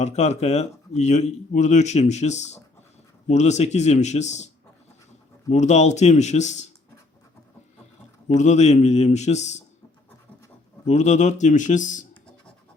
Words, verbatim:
Arka arkaya burada üç yemişiz. Burada sekiz yemişiz. Burada altı yemişiz. Burada da yemişiz. Burada dört yemişiz.